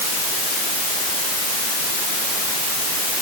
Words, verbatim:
(no speech)